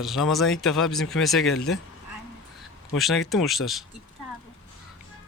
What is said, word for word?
Ramazan ilk defa bizim kümese geldi. Aynen. Hoşuna gitti mi uçlar? Gitti abi.